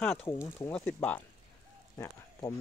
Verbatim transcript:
ห้าถุงถุงละสิบบาทเนี่ยผม